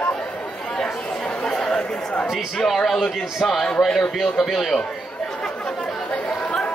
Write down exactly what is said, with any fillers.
T C R Elegant Sign, Ryder Bill Cabilio.